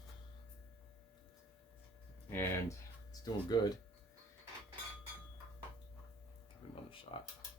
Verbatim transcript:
And it's doing good. Give it another shot.